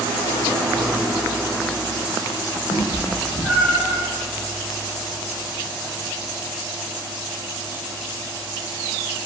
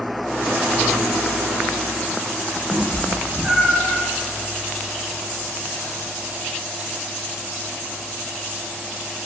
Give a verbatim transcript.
(no speech)